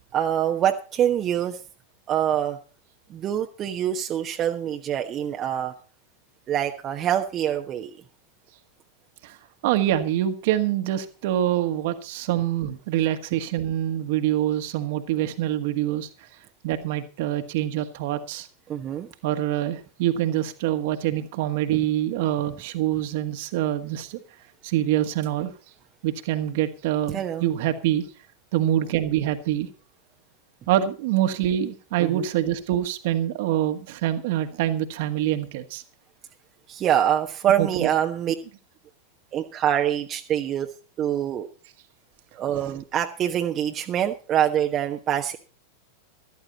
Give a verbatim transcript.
Uh, what can youth uh, do to use social media in a like a healthier way? Oh yeah, you can just uh, watch some relaxation videos, some motivational videos that might uh, change your thoughts, Mm-hmm. or uh, you can just uh, watch any comedy uh, shows and uh, just serials and all, which can get uh, Hello. you happy. The mood can be happy, or mostly I would Mm-hmm. suggest to spend uh, fam- uh, time with family and kids. Yeah, uh, for me, Okay. um, make encourage the youth to um, active engagement rather than passive